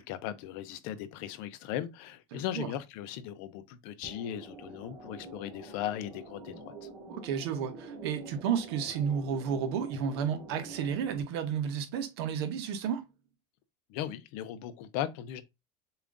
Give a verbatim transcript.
capables de résister à des pressions extrêmes, les ingénieurs créent aussi des robots plus petits et autonomes pour explorer des failles et des grottes étroites. OK, je vois. Et tu penses que ces nouveaux robots, ils vont vraiment accélérer la découverte de nouvelles espèces dans les abysses, justement? Bien oui, les robots compacts ont déjà